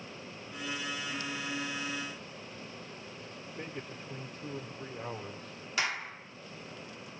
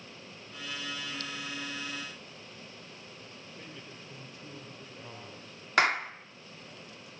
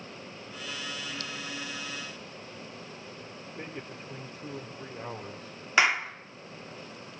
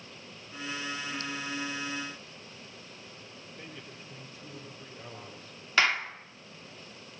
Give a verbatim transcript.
I think it's between two and three hours.